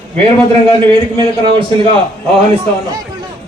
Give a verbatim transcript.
వీరభద్రం గారిని వేదిక మీదకి రావాల్సిందిగా ఆహ్వానిస్తా ఉన్నాం.